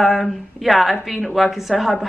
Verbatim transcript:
Um, yeah, I've been working so hard